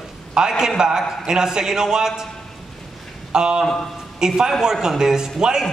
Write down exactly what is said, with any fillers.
I came back and I said, you know what? Um, if I work on this, what if